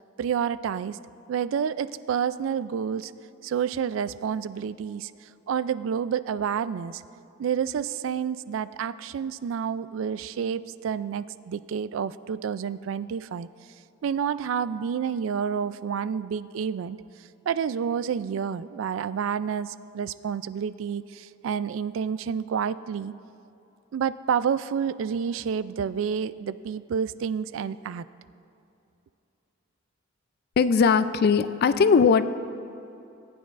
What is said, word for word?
prioritized, whether it's personal goals, social responsibilities, or the global awareness. There is a sense that actions now will shape the next decade of two thousand twenty-five. May not have been a year of one big event, but it was a year where awareness, responsibility, and intention quietly but powerful reshaped the way the people thinks and act. Exactly. I think what